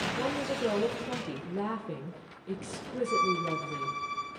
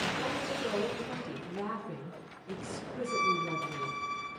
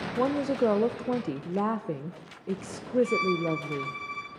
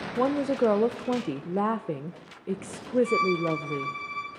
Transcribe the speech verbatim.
One was a girl of twenty, laughing, exquisitely lovely.